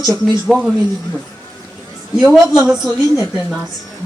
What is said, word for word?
між Богом і людьми. Його благословіння для нас.